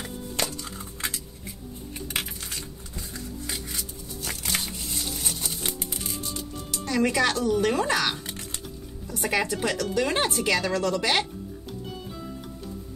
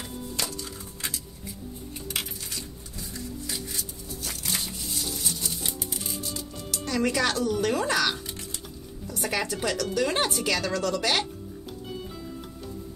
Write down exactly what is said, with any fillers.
And we got Luna. Looks like I have to put Luna together a little bit.